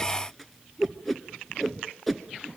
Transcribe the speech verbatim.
(no speech)